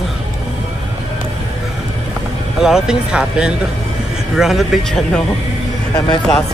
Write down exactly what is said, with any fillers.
A lot of things happened around the big channel and my class